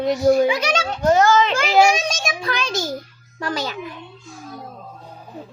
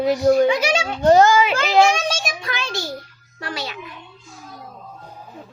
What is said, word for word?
We're gonna, we're gonna make a party. Mamaya.